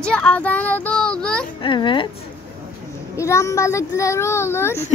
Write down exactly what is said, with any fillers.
Adana'da olur. Evet. İran balıkları olur.